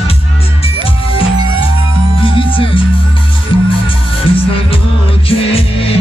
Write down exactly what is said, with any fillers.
Y dice, esta noche